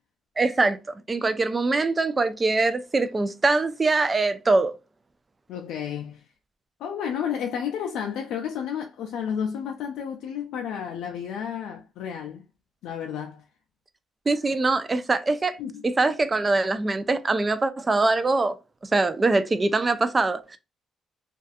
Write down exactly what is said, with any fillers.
Exacto, en cualquier momento, en cualquier circunstancia, eh, todo. Okey. Oh, bueno, están interesantes. Creo que son dema o sea, los dos son bastante útiles para la vida real, la verdad. Sí, sí, no, esa es que y sabes que con lo de las mentes, a mí me ha pasado algo, o sea, desde chiquita me ha pasado,